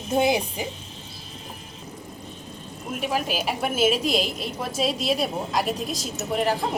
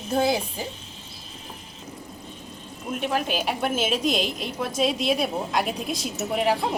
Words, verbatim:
হয়ে এসছে। উল্টে পাল্টে একবার নেড়ে দিয়েই এই পর্যায়ে দিয়ে দেব আগে থেকে সিদ্ধ করে রাখা